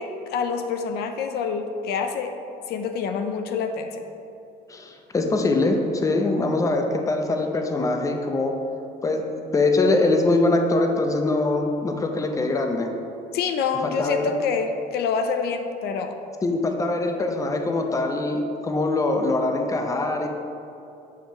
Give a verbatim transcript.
a los personajes o al que hace, siento que llaman mucho la atención. Es posible, sí. Vamos a ver qué tal sale el personaje y cómo, pues, de hecho él, él es muy buen actor, entonces no, no creo que le quede grande. Sí, no, yo Falta siento ver, que, que lo va a hacer bien, pero sí, falta ver el personaje como tal, cómo lo, lo harán encajar